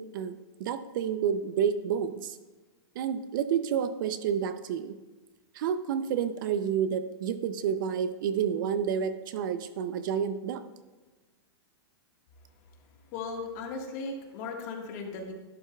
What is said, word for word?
uh, that thing would break bones. And let me throw a question back to you. How confident are you that you could survive even one direct charge from a giant duck? Well, honestly, more confident than